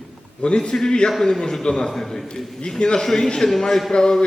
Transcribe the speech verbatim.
Вони цільові, як вони можуть до нас не дойти? Їх ні на що інше не мають права вийти.